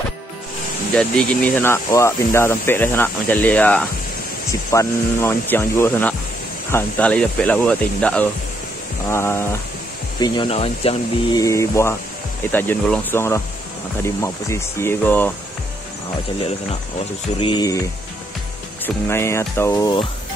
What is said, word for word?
Jadi gini sana, wak pindah tempat lah sana macam lihat sipan mancang juga sana. Hantar lagi tempat lah buat tindak tu. Ah, pinyo nak mancang di bawah Itajun Golongsong dah. Tadi mau posisi ko. Ah, macam lihat lah sana, wak susuri sungai atau